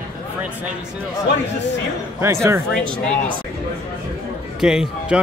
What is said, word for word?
French Navy SEALs. What, he's a SEAL? Thanks, he's sir. French Navy SEAL. Okay, John.